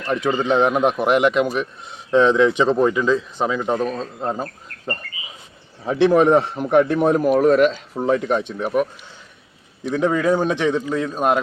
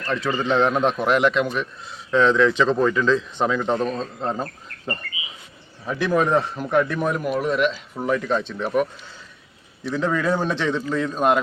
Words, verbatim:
അടിച്ചു കൊടുത്തിട്ടില്ല. കാരണം എന്താ കുറേ ഇലൊക്കെ നമുക്ക് ദ്രവിച്ചൊക്കെ പോയിട്ടുണ്ട് സമയം കിട്ടാത്ത കാരണം. അടിമുതൽ നമുക്ക് അടിമുതൽ മുകളിൽ വരെ ഫുള്ളായിട്ട് കായ്ച്ചിട്ടുണ്ട്. അപ്പോൾ ഇതിൻ്റെ വീഡിയോ മുന്നേ ചെയ്തിട്ടുണ്ട്. ഈ നാരങ്ങ